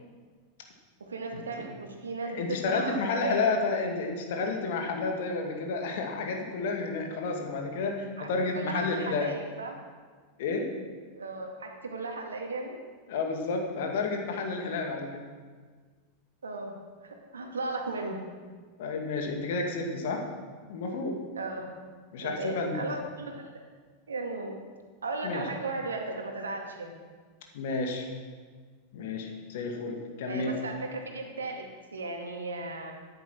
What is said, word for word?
وفي ناس بتعمل مش في ناس انت اشتغلت في بتعمل محل حلاقه؟ طيب انت انت اشتغلت مع حلاق طيب قبل كده؟ حاجاتي كلها من خلاص، انا بعد كده حاجتي هتارجت كلها محل حاجات ال حقيقية صح؟ ايه. اه حاجتي كلها حقيقية يعني. اه بالظبط، هتارجت محل الحلاقه بعد كده. اه هطلع لك منه. طيب ماشي، انت كده كسبت صح؟ المفروض. اه مش هحسبها يعني لنفسي. هحط يعني اقول لك على ماشي. حاجة واحد واحد عشان ما تزعلش يعني. ماشي. ماشي زي الفل، آه، كمل. بس على فكرة في جيب تالت يعني.